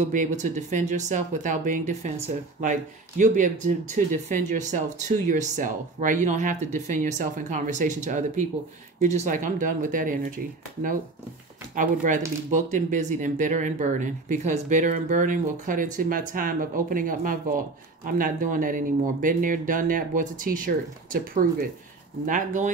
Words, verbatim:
You'll be able to defend yourself without being defensive. Like, you'll be able to, to defend yourself to yourself, right? You don't have to defend yourself in conversation to other people. You're just like, I'm done with that energy. Nope. I would rather be booked and busy than bitter and burdened, because bitter and burden will cut into my time of opening up my vault. I'm not doing that anymore. Been there, done that, bought the t-shirt to prove it. Not going